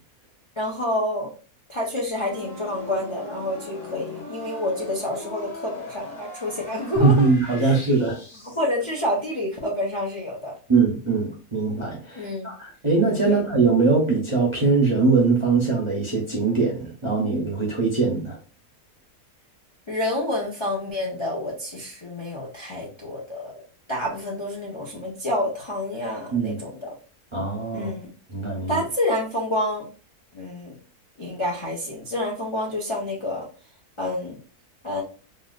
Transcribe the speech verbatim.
然后它确实还挺壮观的，然后就可以，因为我记得小时候的课本上还出现过，嗯，好像是的。或者至少地理课本上是有的。嗯嗯，明白。嗯，诶，那加拿大有没有比较偏人文方向的一些景点，然后你你会推荐的？人文方面的我其实没有太多的，大部分都是那种什么教堂呀那嗯，种的。哦，嗯，明白明白。大自然风光，嗯，应该还行。自然风光就像那个，嗯。呃